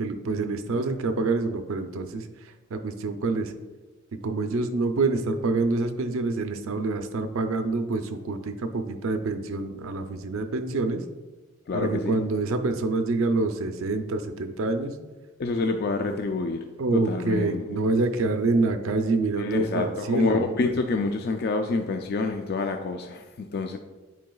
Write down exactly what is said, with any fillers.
el- pues el Estado es el que va a pagar eso, ¿no? Pero entonces, la cuestión cuál es, que como ellos no pueden estar pagando esas pensiones, el Estado le va a estar pagando pues su cuotica poquita de pensión a la oficina de pensiones, para Claro que que sí. cuando esa persona llegue a los sesenta setenta años, Eso se le puede retribuir o que no totalmente. vaya a quedar en la calle mirando para el Exacto, como cielo. hemos visto que muchos se han quedado sin pensiones y toda la cosa. Entonces,